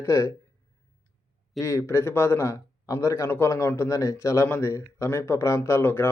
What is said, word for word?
అయితే ఈ ప్రతిపాదన అందరికీ అనుకూలంగా ఉంటుందని చాలామంది సమీప ప్రాంతాల్లో గ్రామ